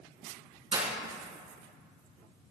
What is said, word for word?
(no speech)